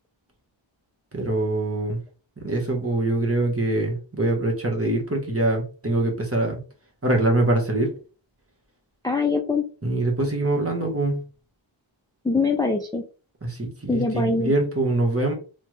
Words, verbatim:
Pero eso pues, yo creo que voy a aprovechar de ir porque ya tengo que empezar a arreglarme para salir. Ah, ya pues, Y después seguimos hablando, pues. me parece. Así que Y ya pues estés ahí, bien, pues nos vemos.